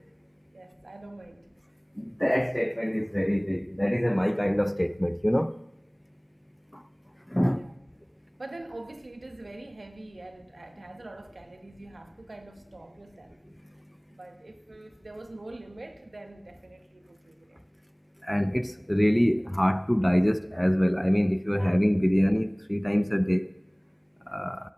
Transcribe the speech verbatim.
Yes, I don't mind. That statement is very big. That is a my kind of statement, you know. Yeah. But then obviously it is very heavy and it, it has a lot of calories. You have to kind of stop yourself. But if, if there was no limit, then definitely it would be great. And it's really hard to digest as well. I mean, if you're having biryani three times a day, uh,